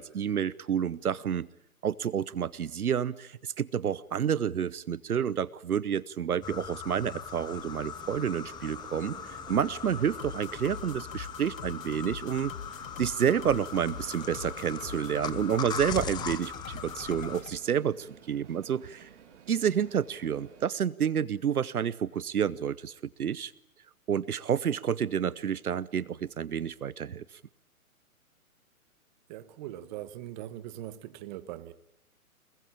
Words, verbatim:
E-Mail-Tool, um Sachen au zu automatisieren. Es gibt aber auch andere Hilfsmittel und da k würde jetzt zum Beispiel auch aus meiner Erfahrung so meine Freundin ins Spiel kommen. Manchmal hilft auch ein klärendes Gespräch ein wenig, um sich selber noch mal 'n bisschen besser kennenzulernen und noch mal selber ein wenig Motivation auch sich selber zu geben. Also, diese Hintertüren, das sind Dinge, die du wahrscheinlich fokussieren solltest für dich. Und ich hoffe, ich konnte dir natürlich dahingehend auch jetzt ein wenig weiterhelfen. Ja, cool. Also, da sind da hat 'n bisschen was geklingelt bei mir.